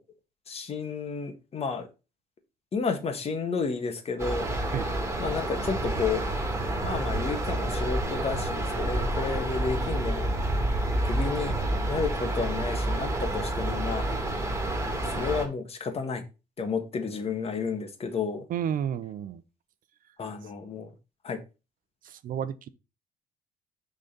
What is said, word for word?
しんまあ、今、ま、しんどいですけど、はい。ま、なんかちょっとこう、まあまあ、言うても仕事だし、それこれでできんでも、クビになることはないし、なったとしても、まあ、それはもう仕方ないって思ってる自分がいるんですけど、うーん。あの、もうはい。その割りき